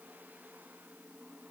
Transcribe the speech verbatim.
(no speech)